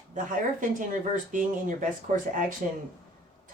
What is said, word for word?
The Hierophant in reverse being in your best course of action